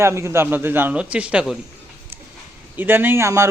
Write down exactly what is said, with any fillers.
আমি কিন্তু আপনাদের জানানোর চেষ্টা করি। ইদানিং আমার